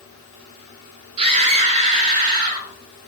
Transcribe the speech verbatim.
(no speech)